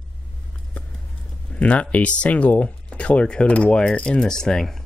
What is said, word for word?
Not a single color-coded wire in this thing.